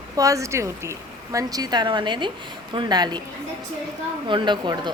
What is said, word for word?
Positivity మంచితనం అనేది ఉండాలి, ఉండకూడదు.